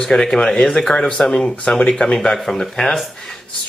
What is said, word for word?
Karaikimana is the card of something, somebody coming back from the past.